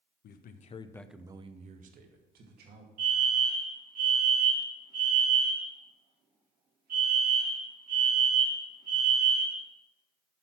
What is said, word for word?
We have been carried back a million years, David, to the child.